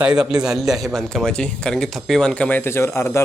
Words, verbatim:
size आपली झालेली आहे बांधकामाची, कारण की थप्पी बांधकाम आहे त्याच्यावर अर्धा